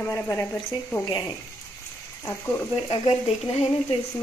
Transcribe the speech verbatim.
हमारा बराबर से हो गया है। आपको अगर देखना है ना तो इसमें